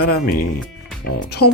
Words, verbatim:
사람이 어, 처음